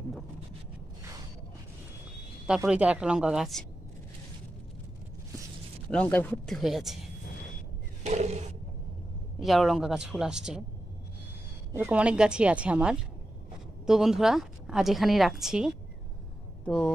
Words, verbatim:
তারপরে এই যে একটা লঙ্কা গাছ, লঙ্কায় ভর্তি হয়ে আছে। এই যে আরও লঙ্কা গাছ ফুল আসছে। এরকম অনেক গাছই আছে আমার। তো বন্ধুরা আজ এখানেই রাখছি। তো